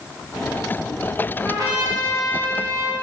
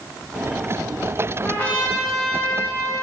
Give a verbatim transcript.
(no speech)